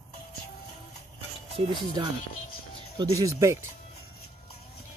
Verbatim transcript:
See, this is done. So this is baked.